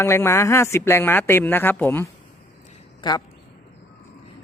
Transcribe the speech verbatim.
แรงม้าห้าสิบแรงม้าเต็มนะครับผมครับ